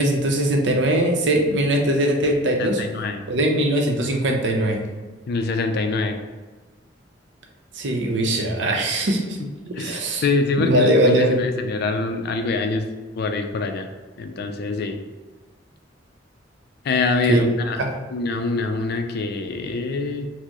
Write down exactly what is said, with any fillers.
mil novecientos sesenta y nueve, C, mil novecientos setenta y dos, setenta y nueve. D, mil novecientos cincuenta y nueve. En el sesenta y nueve. Sí, uy, ya. Sí, sí, porque Vale, ya se vale. me celebraron algo de años por ahí, por allá. Entonces, sí. Eh, a ver, Ok. una, Ah, una, una, una que...